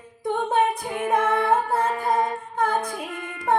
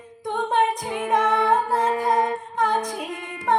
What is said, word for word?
তোমার ছেঁড়া কথা আছে।